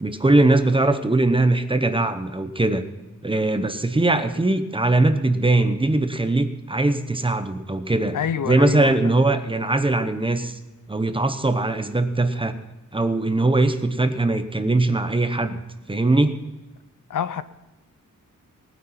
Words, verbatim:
مش كل الناس بتعرف تقول انها محتاجة دعم او كده. آه، بس في ع- في علامات بتبان دي اللي بتخليك عايز تساعده او كده. ايوه زي مثلا ايوه ان هو ينعزل عن الناس، او يتعصب على اسباب تافهة، او ان هو يسكت فجأة ما يتكلمش مع اي حد، فاهمني؟ او